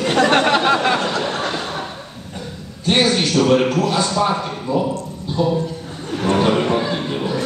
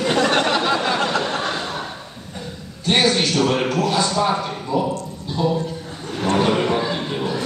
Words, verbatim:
Ty jezdíš do Verku a zpátky, no, no, no to vypadne,